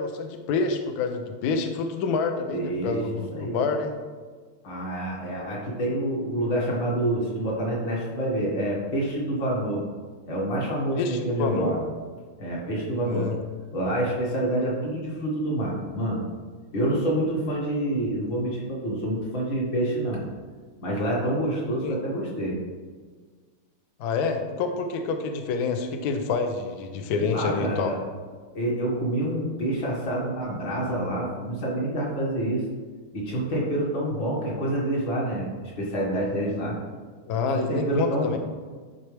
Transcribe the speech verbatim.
Bastante peixe, por causa do peixe, frutos do mar também, né? Por causa do, Isso do aí. mar, né? Ah, é, aqui tem um um lugar chamado, se tu botar na internet, tu vai ver, é Peixe do Vanu. É o mais famoso que Peixe tem do ali valor. lá. É Peixe do Vanu. Ah, Lá a especialidade é tudo de fruto do mar. Mano, eu não sou muito fã de. Não vou mentir pra tu, não sou muito fã de peixe, não. Mas lá é tão gostoso que eu até gostei. ah, é? Qual, por que, qual que é a diferença? O que, que ele faz de, de diferente Ah, ali e tal? cara, e- eu comi um peixe assado na brasa lá, não sabia nem dar pra fazer isso. E tinha um tempero tão bom, que é coisa deles lá, né? Especialidade deles lá. Tinha Ah, um ele nem tempero conta também. tão.